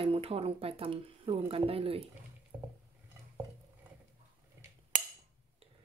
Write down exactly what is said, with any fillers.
หมูทอดลงไปตำรวมกันได้เลย